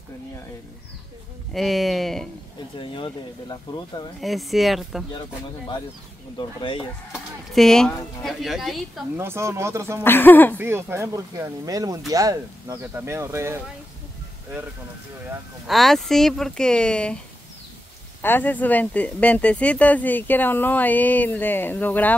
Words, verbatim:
Tenía el, eh, el señor de, de la fruta, ¿ves? Es cierto. Ya lo conocen varios, Don Reyes. Sí. Ah, ya, ya, ya, no solo nosotros somos reconocidos también porque a nivel mundial, no, que también Don Reyes es reconocido ya como... Ah, sí, porque hace sus vente, ventecitas y quiera o no, ahí le logramos.